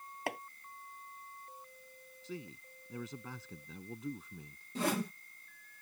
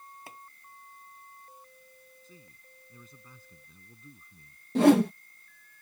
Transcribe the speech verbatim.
See, there is a basket that will do for me.